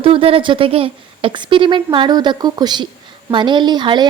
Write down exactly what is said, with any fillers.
ಓದುವುದರ ಜೊತೆಗೆ ಎಕ್ಸ್ಪೆರಿಮೆಂಟ್ ಮಾಡುವುದಕ್ಕೂ ಖುಷಿ. ಮನೆಯಲ್ಲಿ ಹಳೆಯ